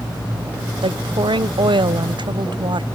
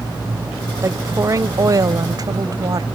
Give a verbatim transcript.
like pouring oil on troubled water.